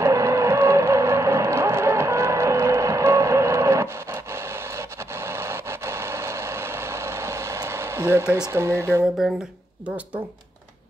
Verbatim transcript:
ये था इसका मीडियम है बैंड दोस्तों।